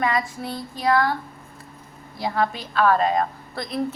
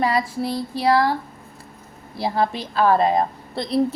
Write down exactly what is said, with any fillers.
match नहीं किया, यहाँ पे आर आया, तो इनके